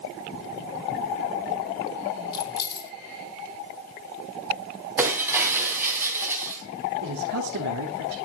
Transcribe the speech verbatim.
It is customary for